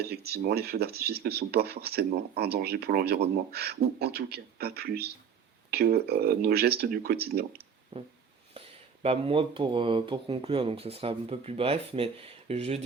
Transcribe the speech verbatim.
effectivement, les feux d'artifice ne sont pas forcément un danger pour l'environnement, ou en tout cas pas plus que euh, nos gestes du quotidien. Bah moi, pour, euh, pour conclure, donc ça sera un peu plus bref, mais je